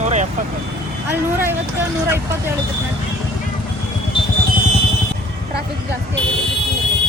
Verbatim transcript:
ನೂರ ಎಪ್ಪತ್ತು ಅಲ್ಲಿ ನೂರ ಐವತ್ತು ನೂರ ಇಪ್ಪತ್ತು ಹೇಳಿದ್ರು ಟ್ರಾಫಿಕ್ ಜಾಸ್ತಿ ಆಗಿದೆ.